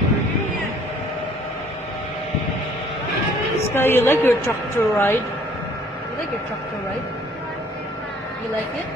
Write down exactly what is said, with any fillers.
Sky, you like your tractor ride? You like your tractor ride? You like it?